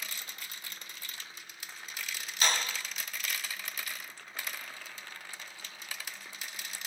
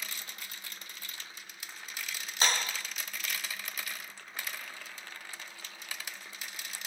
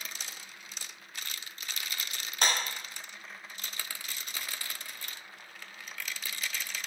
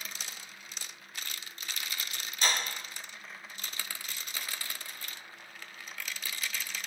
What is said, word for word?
(no speech)